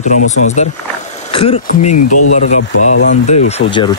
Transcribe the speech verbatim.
Турамысыңыздар, кырк миң долларга бааланды ушул жер